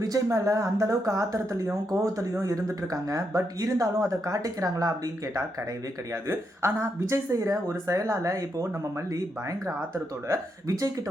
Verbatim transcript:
விஜய் மேலே அந்தளவுக்கு ஆத்திரத்துலையும் கோவத்துலையும் இருந்துட்டு இருக்காங்க. பட் இருந்தாலும் அதை காட்டிக்கிறாங்களா அப்படின்னு கேட்டால் கிடையவே கிடையாது. ஆனால் விஜய் செய்கிற ஒரு செயலால் இப்போது நம்ம மல்லி பயங்கர ஆத்திரத்தோட விஜய் கிட்ட